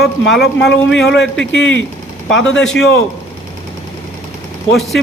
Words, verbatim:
মালব মালভূমি হলো একটি কি পাদদেশীয় পশ্চিম